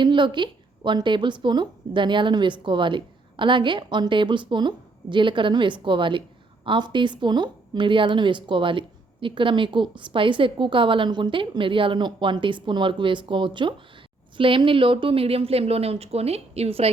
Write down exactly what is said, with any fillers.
దీనిలోకి one table spoon ధనియాలను వేసుకోవాలి. అలాగే వన్ టేబుల్ స్పూను జీలకర్రను వేసుకోవాలి. హాఫ్ టీ స్పూను మిరియాలను వేసుకోవాలి. ఇక్కడ మీకు స్పైస్ ఎక్కువ కావాలనుకుంటే మిరియాలను వన్ టీ స్పూన్ వరకు వేసుకోవచ్చు. ఫ్లేమ్ని లో టు మీడియం ఫ్లేమ్లోనే ఉంచుకొని ఇవి ఫ్రై